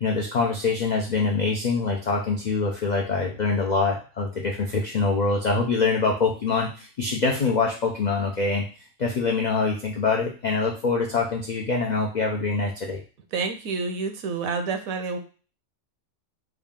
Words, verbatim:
You know, this conversation has been amazing. Like talking to you, I feel like I learned a lot of the different fictional worlds. I hope you learned about Pokemon. You should definitely watch Pokemon, okay? And definitely let me know how you think about it. And I look forward to talking to you again. And I hope you have a great night today. Thank you. You too. I'll definitely